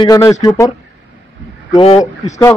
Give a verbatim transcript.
करना है इसके ऊपर। तो इसका